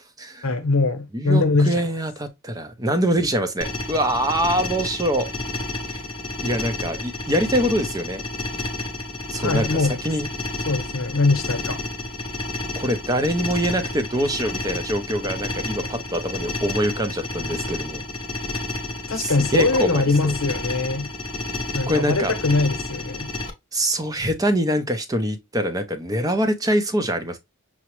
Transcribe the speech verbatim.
はい、もう何でもできちゃいます。当たったら何でもできちゃいますね。うわー、どうしよう。いや、なんか、やりたいことですよね。そう、はい、なんかもう、先に、そうですね、何したいか。これ誰にも言えなくてどうしようみたいな状況が、なんか今パッと頭に思い浮かんじゃったんですけども、確かにそうすげえいうのあり困りそう。ますよね。なんかこれなんか、バレたくないですよね。そう、下手になんか人に言ったらなんか狙われちゃいそうじゃあります。